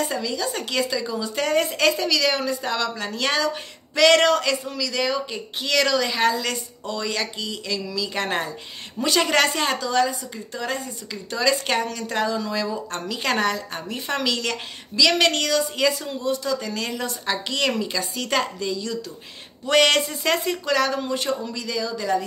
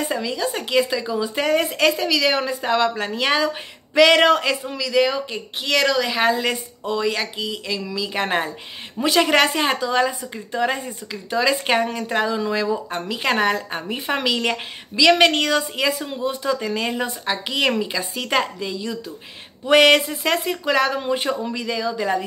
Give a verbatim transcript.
Amigos, aquí estoy con ustedes. Este video no estaba planeado, pero es un video que quiero dejarles hoy aquí en mi canal. Muchas gracias a todas las suscriptoras y suscriptores que han entrado nuevo a mi canal, a mi familia. Bienvenidos y es un gusto tenerlos aquí en mi casita de YouTube. Pues se ha circulado mucho un video de la